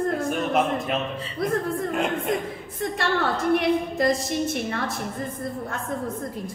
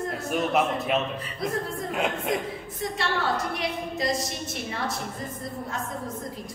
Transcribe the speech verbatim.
师傅帮我挑的。不是不是不是是是刚好今天的心情，然后请示师傅，啊师傅视频。